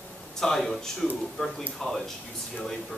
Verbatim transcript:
Tayo, Chu, Berkeley College, U C L A, Berkeley.